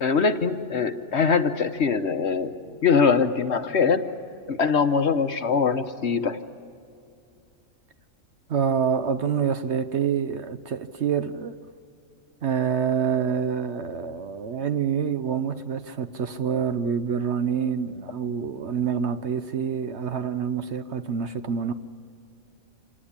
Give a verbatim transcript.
آه، ولكن آه، هل هذا التأثير آه، يظهر على الدماغ فعلا، أم أنه مجرد شعور نفسي بحت؟ آه، أظن يا صديقي التأثير آه، علمي ومثبت، فالتصوير ب- بالرنين أو المغناطيسي أظهر أن الموسيقى تنشط